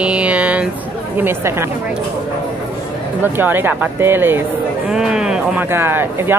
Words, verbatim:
And give me a second. Look, y'all, they got pateles. Mmm, oh my God. If y'all